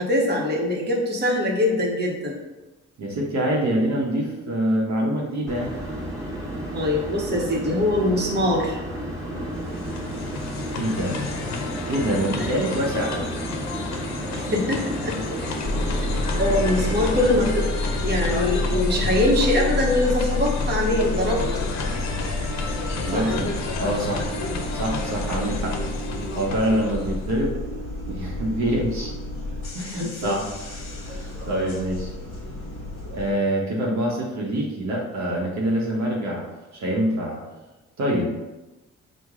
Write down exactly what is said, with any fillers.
هتزعل لأن إجابته سهلة جدًا، جدًا. يا ستي عادي أدينا نضيف آه، معلومة جديدة يعني. طيب بُص يا سيدي، هو المسمار. إيه ده؟ إيه ده؟ ده أنتِ خيالِك واسع أوي. هو المسمار كل ما ت يعني ومش هيمشي أبدًا إلا إذا خبطت عليه، ضربت. صح ممكن، كده؟ آه صح، صح، صح عندِك حق. هو فعلًا لمّا بيتضرب بيمشي. صح. طيب ماشي. آآ كده أربعة صفر ليكِ، لأ، أنا كده لازم أرجع، مش هينفع. طيب